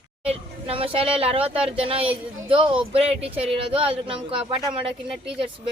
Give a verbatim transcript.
ನಮ್ಮ ಶಾಲೆಯಲ್ಲಿ ಅರವತ್ತಾರು ಜನ ಇದ್ದು ಒಬ್ಬರೇ ಟೀಚರ್ ಇರೋದು. ಅದಕ್ಕೆ ನಮ್ಗೆ ಪಾಠ ಮಾಡೋಕ್ಕಿನ್ನ ಟೀಚರ್ಸ್